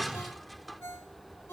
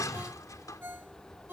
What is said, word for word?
(no speech)